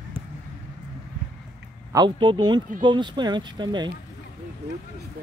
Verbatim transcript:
Ao todo único gol nos pênaltis também.